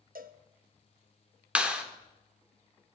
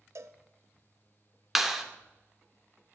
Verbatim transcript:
(no speech)